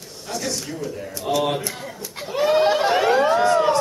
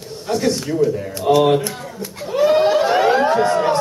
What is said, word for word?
That's because you were there. Uh,